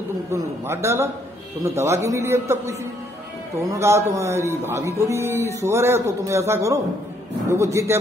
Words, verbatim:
तुमको मार डाला, तुमने दवा क्यों नहीं ली अब तक कुछ? तो उन्होंने कहा तुम्हारी भाभी को भी शुगर है तो तुम ऐसा करो, देखो जी